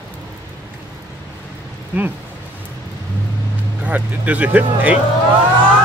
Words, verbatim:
Mm. God, does it hit an eight?